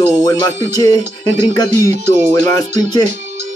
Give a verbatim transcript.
El más pinche, entrincadito, el más pinche.